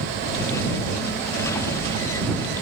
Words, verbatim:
(no speech)